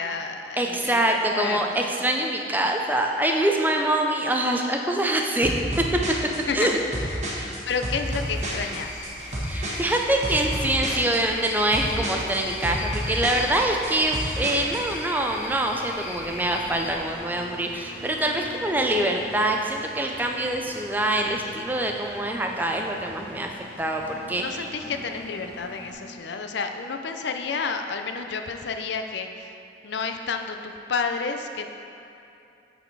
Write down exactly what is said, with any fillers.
Exacto, como extraño mi casa. I miss my mommy. Ay, cosas así. ¿Pero qué es lo que extrañas? Fíjate que en sí, en sí, obviamente no es como estar en mi casa, porque la verdad es que eh, no, no, no siento como que me haga falta, como que me voy a morir, pero tal vez como la libertad, siento que el cambio de ciudad, el estilo de cómo es acá es lo que más me ha afectado, porque... ¿No sentís que tenés libertad en esa ciudad? O sea, uno pensaría, al menos yo pensaría que no es tanto tus padres que